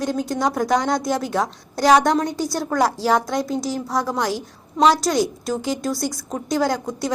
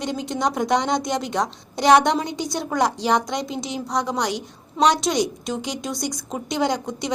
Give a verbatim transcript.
വിരമിക്കുന്ന പ്രധാനാധ്യാപിക രാധാമണി ടീച്ചർക്കുള്ള യാത്രയപ്പിന്റെയും ഭാഗമായി മാറ്റൊലി to K two six കുട്ടിവര കുത്തിവര